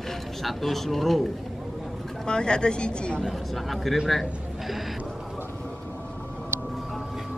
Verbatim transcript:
Satu seluruh. Mau satu siji. Selamat maghrib rek.